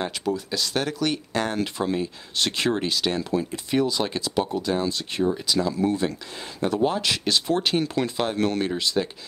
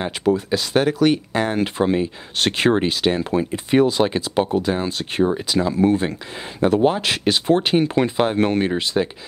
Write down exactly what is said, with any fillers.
match both aesthetically and from a security standpoint. It feels like it's buckled down, secure, it's not moving. Now the watch is fourteen point five millimeters thick,